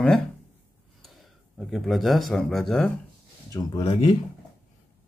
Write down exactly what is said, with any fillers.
Ya. Oke pelajar, selamat belajar. Jumpa lagi.